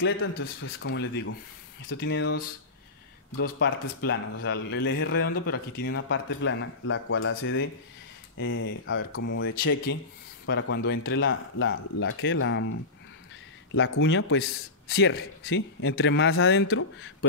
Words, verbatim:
bicicleta. Entonces, pues como les digo, esto tiene dos, dos partes planas. O sea, el eje es redondo, pero aquí tiene una parte plana, la cual hace de, eh, a ver, como de cheque, para cuando entre la, la, la, ¿qué? la, la cuña, pues cierre, ¿sí? Entre más adentro, pues